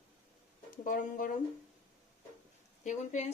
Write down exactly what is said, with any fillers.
গরম গরম। দেখুন ফ্রেন্ডস